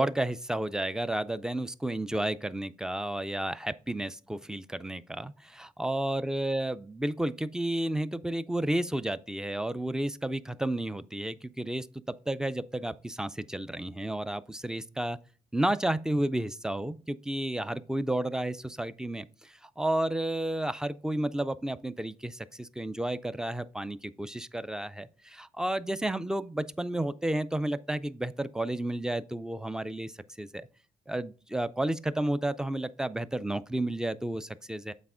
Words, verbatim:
और का हिस्सा हो जाएगा रादर देन उसको एन्जॉय करने का और या हैप्पीनेस को फ़ील करने का। और अ, बिल्कुल क्योंकि नहीं तो फिर एक वो रेस हो जाती है और वो रेस कभी ख़त्म नहीं होती है क्योंकि रेस तो तब तक है जब तक आपकी साँसें चल रही हैं और आप उस रेस का ना चाहते हुए भी हिस्सा हो क्योंकि हर कोई दौड़ रहा है इस सोसाइटी में और अ, हर कोई मतलब अपने-अपने तरीके से सक्सेस को एन्जॉय कर रहा है, पाने की कोशिश कर रहा है। और जैसे हम लोग बचपन में होते हैं तो हमें लगता है कि एक बेहतर कॉलेज मिल जाए तो वो हमारे लिए सक्सेस है। अ, ज कॉलेज खत्म होता है तो हमें लगता है बेहतर नौकरी मिल जाए तो वो सक्सेस है।